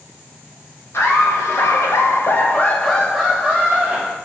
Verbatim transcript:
(no speech)